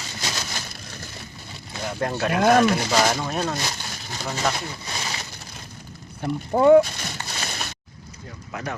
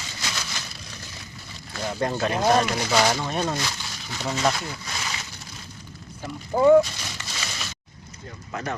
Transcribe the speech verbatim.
Grabe, ang galing talaga ni Bano ngayon. Ano? Sobrang laki. Sampo. Yan pa daw.